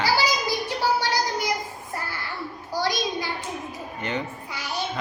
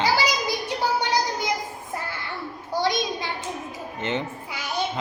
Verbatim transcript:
તમને મિર્ચ બમ મળે તો મેં ફોડી નાખી દીધું એવું